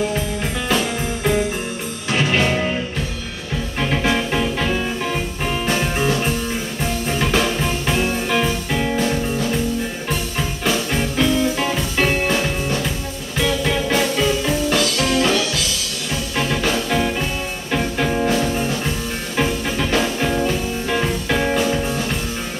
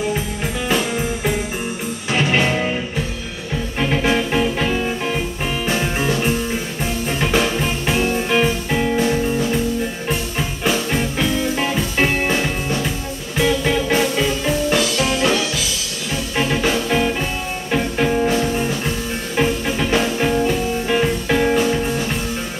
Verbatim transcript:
(no speech)